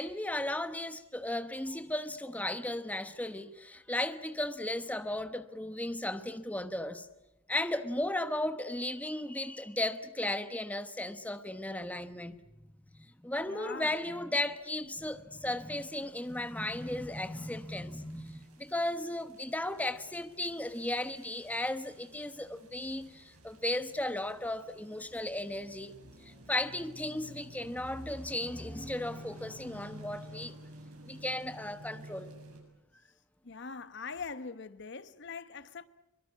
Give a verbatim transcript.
When we allow these uh, principles to guide us naturally, life becomes less about proving something to others and more about living with depth, clarity, and a sense of inner alignment. One more value that keeps uh, surfacing in my mind is acceptance. Because uh, without accepting reality as it is, we waste a lot of emotional energy fighting things we cannot uh, change instead of focusing on what we we can uh, control. Yeah, I agree with this. Like, accept